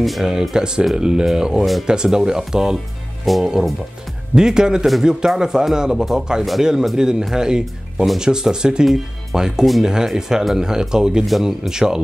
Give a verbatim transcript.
كاس كاس دوري ابطال اوروبا. دي كانت الريفيو بتاعنا. فانا انا بتوقع يبقى ريال مدريد النهائي ومانشستر سيتي، وهيكون نهائي فعلا نهائي قوي جدا ان شاء الله.